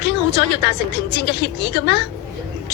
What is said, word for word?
傾好咗要達成停戰嘅協議嘅咩？